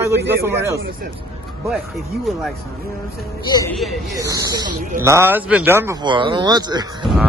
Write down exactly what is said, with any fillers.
I go go somewhere else. But if you would like some, you know what I'm saying? Yeah, yeah, yeah. Nah, it's been done before. I don't want to.